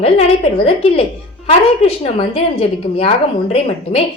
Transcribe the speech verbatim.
நடைபெறுவதற்கில்லை. ஹரே கிருஷ்ண மந்திரம் ஜபிக்கும் யாகம் ஒன்றை மட்டுமே